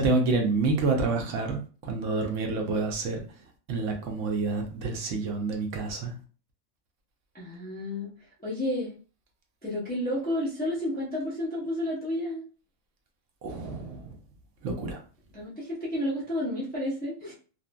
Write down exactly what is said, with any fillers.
Tengo que ir al micro a trabajar. Cuando dormir lo puedo hacer en la comodidad del sillón de mi casa. Ah, oye, pero qué loco, el solo cincuenta por ciento puso la tuya. Uh, locura. Realmente hay gente que no le gusta dormir, parece.